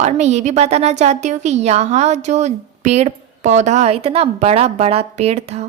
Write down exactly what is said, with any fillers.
और मैं ये भी बताना चाहती हूँ कि यहाँ जो पेड़ पौधा इतना बड़ा बड़ा पेड़ था